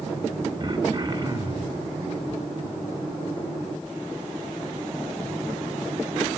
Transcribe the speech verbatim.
(no speech)